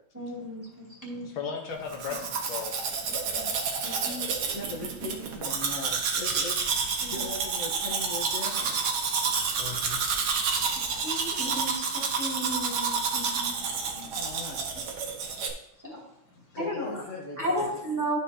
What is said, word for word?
For lunch, I had a breakfast bowl. Yeah, but it's decent. Yeah. It's, it's still having your pain with it. I don't know. I don't know.